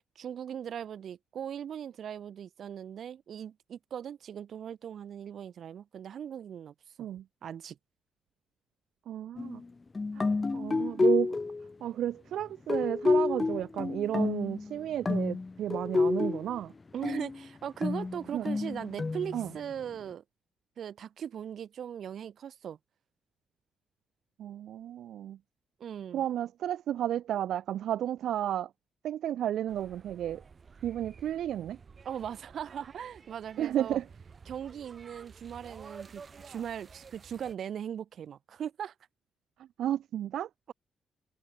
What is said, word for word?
중국인 드라이버도 있고 일본인 드라이버도 있었는데 이, 있거든. 지금 또 활동하는 일본인 드라이버. 근데 한국인은 없어. 어. 아직. 아, 아, 너, 아, 그래서 프랑스에 살아가지고 약간 이런 취미에 대해 되게 많이 아는구나. 어, 그것도 그렇고 응. 사실 난 어, 넷플릭스 그 다큐 본 게 좀 영향이 컸어. 어. 응. 그러면 스트레스 받을 때마다 약간 자동차 땡땡 달리는 거 보면 되게 기분이 풀리겠네? 어, 맞아. 맞아. 그래서 경기 있는 주말에는 그 주말 그 주간 내내 행복해 막. 아, 진짜?